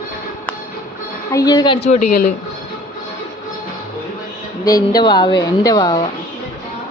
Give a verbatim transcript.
അയ്യത് കടിച്ചു പൊട്ടിക്കല്. ഇത് എൻ്റെ വാവ, എൻ്റെ വാവ.